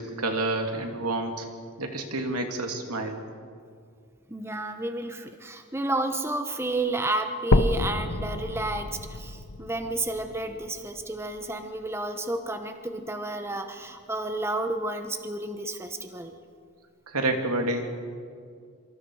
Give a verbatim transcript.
color and warmth that still makes us smile. Yeah, we will f- we will also feel happy and uh, relaxed when we celebrate these festivals, and we will also connect with our uh, uh, loved ones during this festival. Correct, buddy.